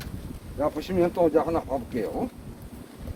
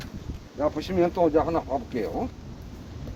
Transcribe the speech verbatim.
자, 보시면 또 이제 하나 봐볼게요.